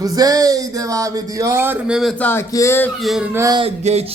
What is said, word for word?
Kuzey devam ediyor. Mehmet Akif yerine geç.